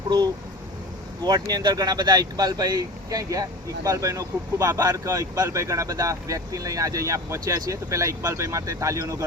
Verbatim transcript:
આપણું વોર્ડની અંદર ઘણા બધા ઇકબાલભાઈ ક્યાં ગયા? ઇકબાલભાઈનો ખૂબ ખૂબ આભાર કે ઇકબાલભાઈ ઘણા બધા વ્યક્તિ લઈને આજે અહીંયા પહોંચ્યા છે. તો પહેલાં ઇકબાલભાઈ માટે તાલીઓનો